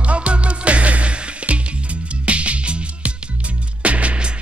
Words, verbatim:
(no speech)